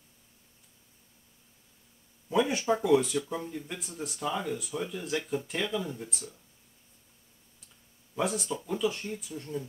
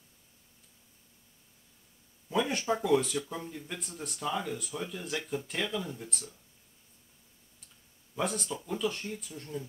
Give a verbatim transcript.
Moin ihr Spackos, hier kommen die Witze des Tages. Heute Sekretärinnenwitze. Was ist der Unterschied zwischen dem